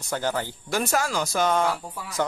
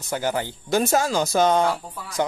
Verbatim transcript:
sa Garay. Doon sa ano? Sa... Sa